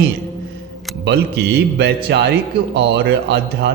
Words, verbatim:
बल्कि वैचारिक और आध्यात्मिक